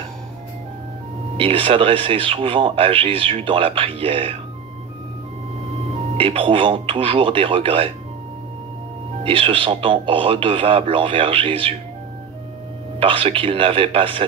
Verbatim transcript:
Il s'adressait souvent à Jésus dans la prière, éprouvant toujours des regrets et se sentant redevable envers Jésus parce qu'il n'avait pas satisfait